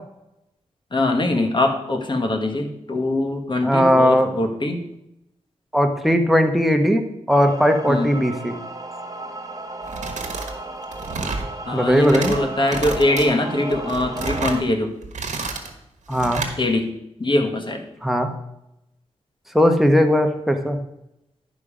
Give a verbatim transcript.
हाँ, नहीं नहीं, आप ऑप्शन बता दीजिए। टू ट्वेंटी फोर फोर्टी और थ्री ट्वेंटी एडी और फाइव फोर्टी बीसी। बताइए बताइए। मेरे को लगता है जो एडी है ना, थ्री थ्री ट्वेंटी है जो। हाँ, एडी ये होगा शायद। हाँ, सोच लीजिए एक बार फिर से।